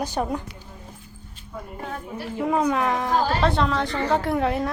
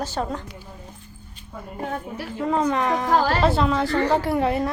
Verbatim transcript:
Nó sống nè nó mà có trong nó sống có cưng rồi nè